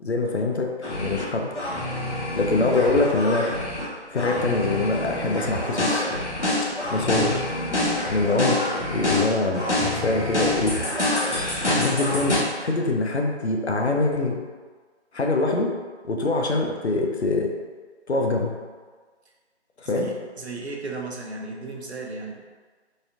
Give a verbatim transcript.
زي ما فهمتك مش حد، لكن لو بقول لك ان انا في حاجات تانية زي ان انا احب اسمع قصص مصور من العمر اللي انا فاهم كده ايه جدا حته ان حد يبقى عامل حاجه لوحده وتروح عشان ت... ت... تقف جنبه. فاهم زي ايه كده مثلا؟ يعني اديني مثال. يعني